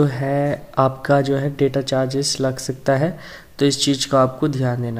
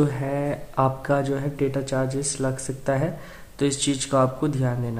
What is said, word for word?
जो है आपका जो है डेटा चार्जेस लग सकता है, तो इस चीज़ का आपको ध्यान देना।